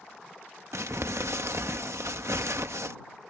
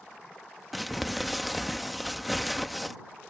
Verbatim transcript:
(no speech)